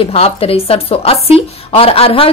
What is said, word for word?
भाव तिरसठ सौ अस्सी और अरहर